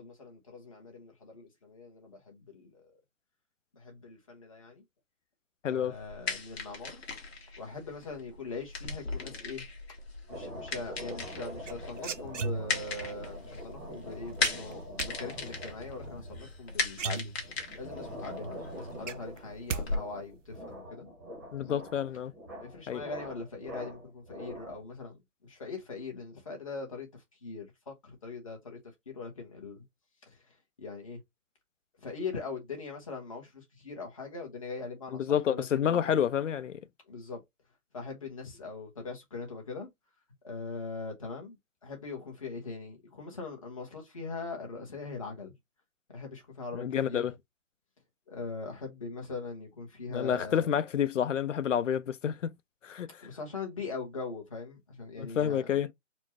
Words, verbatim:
مثلا طراز معماري من الحضاره الاسلاميه، لان انا بحب ال... بحب الفن ده يعني حلو أوي. آه من المعمار. واحب مثلا يكون العيش فيها يكون ناس ايه مش مش يعني مش مش هصنفهم ب مش هصنفهم بايه بمكانتهم الاجتماعيه، ولكن هصنفهم بالتعليم. لازم ناس متعلمه، ناس متعلمه تعليم حقيقي، عندها وعي وبتفهم وكده. بالظبط فعلا اه ما يفرقش معايا حقيقي غني ولا فقير، عادي ممكن يكون فقير او مثلا مش فقير فقير، لان الفقر ده طريقه تفكير، الفقر طريقه ده طريقه تفكير، ولكن ال... يعني ايه فقير او الدنيا مثلا معهوش فلوس كتير او حاجه والدنيا جايه عليه بمعنى صح، بالظبط بس ولكن دماغه حلوة فاهم يعني. بالظبط. فاحب الناس او طبيعه السكانيه تبقى كده. آه، تمام. احب يكون فيها ايه تاني، يكون مثلا المواصلات فيها الرئيسيه هي العجل، ما احبش يكون فيها عربيات جامد كتير. أوي. آه، احب مثلا يكون انا اختلف فيها معاك في دي بصراحة لان بحب العربيات بس بس عشان البيئه والجو، فاهم، عشان يعني فاهمك ايه